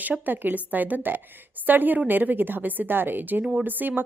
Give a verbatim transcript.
ಶಬ್ದ ಕೇಳಿಸ್ತಾ ಇದ್ದಂತೆ ಸ್ಥಳೀಯರು ನೆರವಿಗೆ ಧಾವಿಸಿದ್ದಾರೆ. ಜೇನು ಓಡಿಸಿ